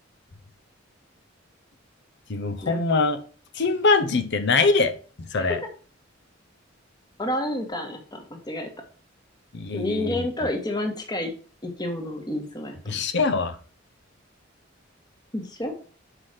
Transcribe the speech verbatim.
自分ほんま、チンパンジーってないで、それ。オランウータンやった。間違えた。いやいやいや人間と一番近い生き物の言いそうやった。一緒やわ。一緒